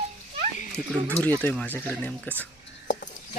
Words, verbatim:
इकडून धूर येतोय माझ्याकडे नेमकंच.